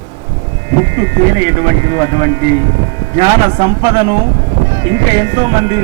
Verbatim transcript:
ముక్కు తేనె ఎటువంటిదో అటువంటి జ్ఞాన సంపదను ఇంకా ఎంతో మంది